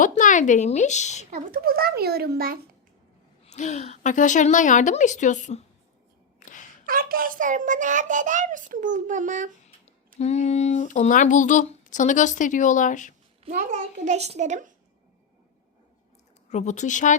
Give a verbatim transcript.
Tabut neredeymiş? Tabutu bulamıyorum ben. Arkadaşlarından yardım mı istiyorsun? Arkadaşlarım bana yardım eder misin bulmama? Hmm, onlar buldu. Sana gösteriyorlar. Nerede arkadaşlarım? Robotu işaret